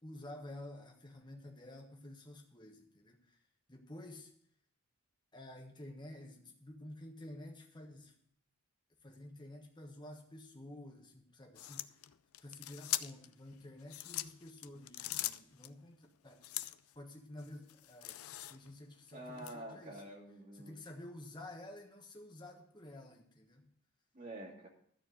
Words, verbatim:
usava ela, a ferramenta dela para fazer suas coisas, entendeu? Depois, a internet, descobriu como que a internet faz, fazer a internet para zoar as pessoas, assim, sabe? Assim, para se virar conta. Então, a internet usa as pessoas, não o contrário. Pode ser que na mesma a inteligência artificial ah, cara, isso. Você tem que saber usar ela e não ser usado por ela, entendeu? É, cara.